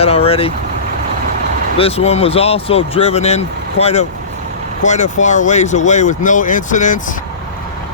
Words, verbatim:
already. This one was also driven in quite a quite a far ways away with no incidents.